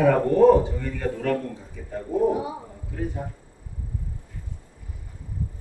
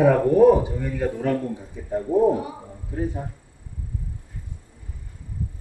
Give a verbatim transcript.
라고 정현이가 노란봉 갖겠다고? 어. 어, 그래 자